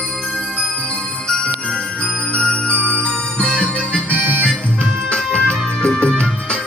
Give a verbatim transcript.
(no speech)